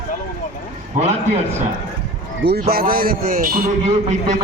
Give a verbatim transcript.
ভলান্টিয়ার্সরা দুই ভাগ হয়ে গেছে।